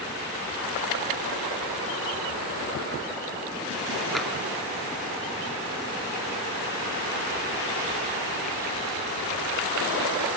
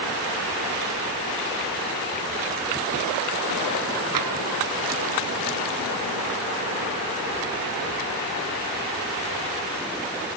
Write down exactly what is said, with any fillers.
(no speech)